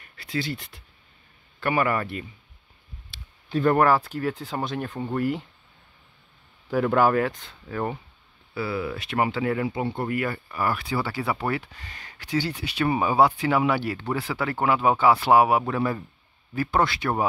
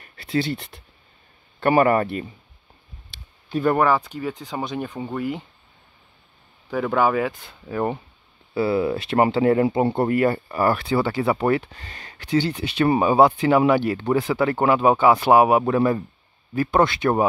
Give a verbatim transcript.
chci říct, kamarádi, ty vevorácké věci samozřejmě fungují, to je dobrá věc, jo. E, ještě mám ten jeden plonkový a, a chci ho taky zapojit. Chci říct, ještě vás chci navnadit, bude se tady konat velká sláva, budeme vyprošťovat